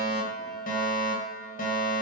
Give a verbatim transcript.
(no speech)